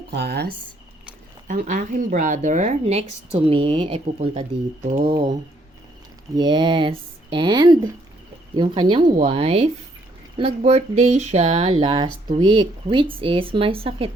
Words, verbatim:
Bukas, ang aking brother next to me ay pupunta dito. Yes. And, yung kanyang wife, nag-birthday siya last week, which is may sakit